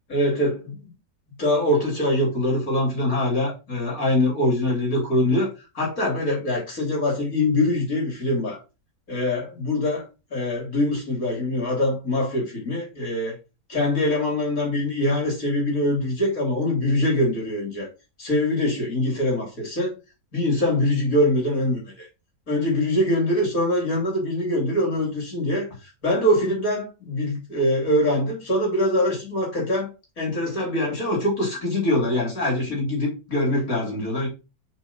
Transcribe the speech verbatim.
Evet, evet. Daha Orta Çağ yapıları falan filan hala e, aynı orijinaliyle korunuyor. Hatta böyle yani kısaca bahsedeyim, In Bruges diye bir film var. E, burada e, duymuşsunuz belki, bilmiyorum. Adam mafya filmi. E, kendi elemanlarından birini ihanet sebebiyle öldürecek ama onu Bruges'e gönderiyor önce. Sebebi de şu: İngiltere mafyası. Bir insan Bruges'i görmeden ölmemeli. Önce Bruges'e gönderiyor, sonra yanına da birini gönderiyor onu öldürsün diye. Ben de o filmden bil- e, öğrendim. Sonra biraz araştırdım, hakikaten enteresan bir yermiş ama çok da sıkıcı diyorlar. Yani sadece şöyle gidip görmek lazım diyorlar.